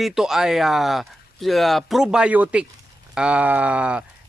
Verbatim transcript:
Dito ay uh, uh, probiotic. Uh,